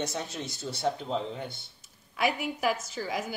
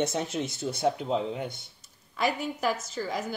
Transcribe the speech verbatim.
essentially is to accept iOS. I think that's true. As an